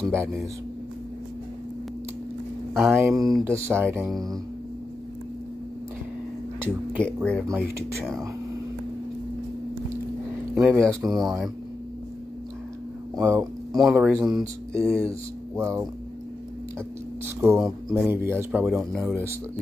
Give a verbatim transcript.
some bad news. I'm deciding to get rid of my YouTube channel. You may be asking why. Well, one of the reasons is, well, at school, many of you guys probably don't notice that